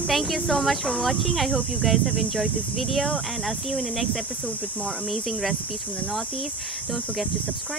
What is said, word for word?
Thank you so much for watching. I hope you guys have enjoyed this video, and I'll see you in the next episode with more amazing recipes from the Northeast. Don't forget to subscribe.